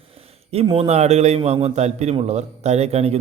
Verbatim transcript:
ഈ മൂന്ന് ആടുകളെയും വാങ്ങുവാൻ താല്പര്യമുള്ളവർ താഴെ കാണിക്കുന്നു